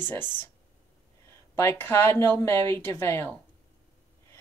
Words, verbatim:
Jesus by Cardinal Merry de Vale.